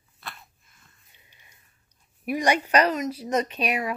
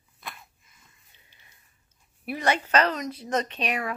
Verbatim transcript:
You like phones, you little camera.